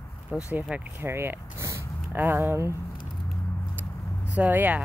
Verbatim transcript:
We'll see if I can carry it. Um, so yeah.